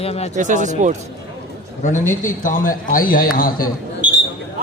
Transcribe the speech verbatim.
S S sports रणनीति काम आई है यहाँ से।